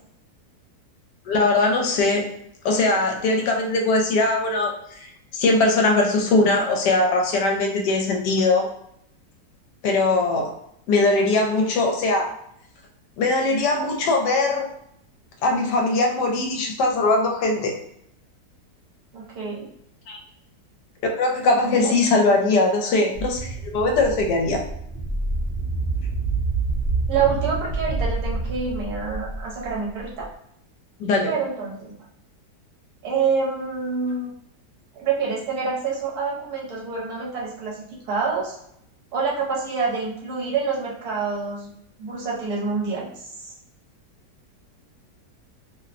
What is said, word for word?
La verdad no sé. O sea, teóricamente te puedo decir, ah, bueno, cien personas versus una, o sea, racionalmente tiene sentido, pero me dolería mucho, o sea, me dolería mucho ver a mi familiar morir y yo estar salvando gente. Ok. Pero creo que capaz que sí salvaría, no sé, no sé, en el momento no sé qué haría. La última porque ahorita ya tengo que irme a, a sacar a mi perrita. Dale. Pero entonces, va. Em, ¿prefieres tener acceso a documentos gubernamentales clasificados o la capacidad de influir en los mercados bursátiles mundiales?